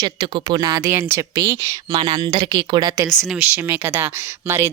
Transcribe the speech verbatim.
భవిష్యత్తుకు పునాది అని చెప్పి మనందరికీ కూడా తెలిసిన విషయమే కదా. మరి